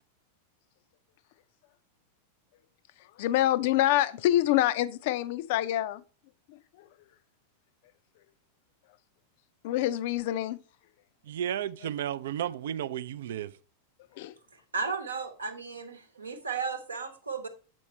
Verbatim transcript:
Jamel, do not, please do not entertain me, Sayel. With his reasoning. Yeah, Jamel, remember, we know where you live. I don't know. I mean, me, Sayel sounds cool, but